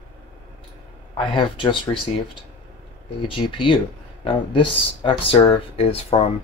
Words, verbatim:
I have just received a G P U. Now this X Serve is from